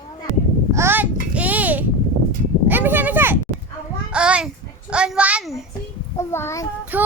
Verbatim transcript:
เอิญอีเอ้ยไม่ใช่ไม่ใช่เอิญเอิญวันวันทู